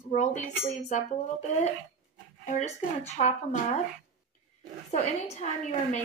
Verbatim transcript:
roll these leaves up a little bit, and we're just going to chop them up. So anytime you are making